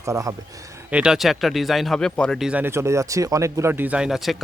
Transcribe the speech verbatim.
করা হবে। এটা হচ্ছে একটা ডিজাইন হবে, পরের ডিজাইনে চলে যাচ্ছি। অনেকগুলো ডিজাইন আছে।